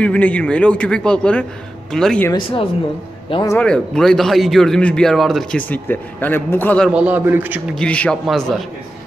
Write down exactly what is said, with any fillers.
birbirine girmiyor. Hele o köpek balıkları bunları yemesi lazım lan. Yalnız var ya, burayı daha iyi gördüğümüz bir yer vardır kesinlikle. Yani bu kadar balığa böyle küçük bir giriş yapmazlar.